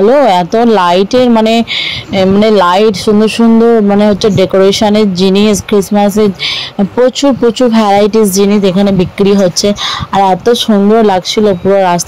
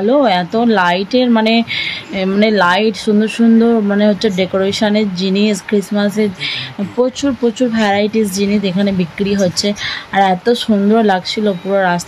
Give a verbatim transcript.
Hello, এত লাইটের মানে মানে লাইট সুন্দর সুন্দর মানে হচ্ছে ডেকোরেশনের জিনিস, ক্রিসমাসের প্রচুর প্রচুর ভ্যারাইটিস জিনিস এখানে বিক্রি হচ্ছে। আর এত সুন্দর লাগছিল পুরো রাস্তা